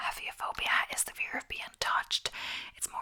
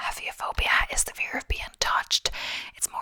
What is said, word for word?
Aviophobia is the fear of being touched. It's more